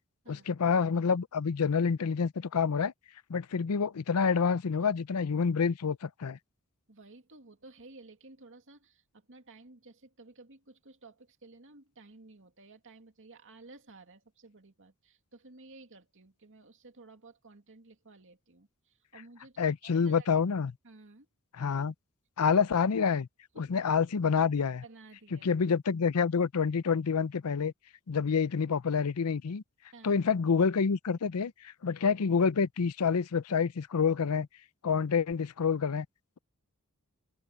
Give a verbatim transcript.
उसके पास मतलब अभी जनरल इंटेलिजेंस पे तो काम हो रहा है, बट फिर भी वो इतना एडवांस नहीं होगा जितना ह्यूमन ब्रेन सोच सकता है. वही तो, वो तो है ही है, लेकिन थोड़ा सा अपना टाइम, जैसे कभी कभी कुछ कुछ टॉपिक्स के लिए ना टाइम नहीं होता है, या टाइम बचा, या आलस आ रहा है सबसे बड़ी बात, तो फिर मैं यही करती हूँ कि मैं उससे थोड़ा बहुत कंटेंट लिखवा लेती हूँ, और मुझे तो एक्चुअल ऐसा बताओ ना. लग हाँ, हाँ. आलस आ नहीं रहा है, उसने आलसी बना दिया है. बना दिया क्योंकि है। अभी जब तक देखे, अब देखो ट्वेंटी ट्वेंटी वन के पहले जब ये इतनी पॉपुलैरिटी नहीं थी, तो हाँ, इनफैक्ट गूगल का यूज करते थे. बट क्या है कि गूगल पे तीस चालीस वेबसाइट्स स्क्रॉल कर रहे हैं, कंटेंट स्क्रॉल कर रहे हैं.